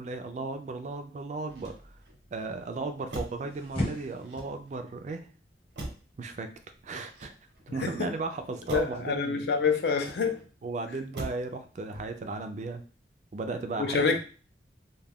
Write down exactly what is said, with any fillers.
الله اكبر الله اكبر الله اكبر آه الله اكبر فوق قيد المعتدي، الله اكبر ايه مش فاكر. يعني بقى حفظتها انا مش عارفها. وبعدين بقى ايه رحت حياة العالم بيها وبدأت بقى وشبك